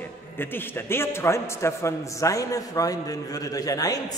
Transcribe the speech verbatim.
Der Dichter, der träumt davon, seine Freundin würde durch ein einziges